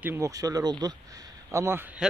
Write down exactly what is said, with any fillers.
gittiğim boksörler oldu. Ama hep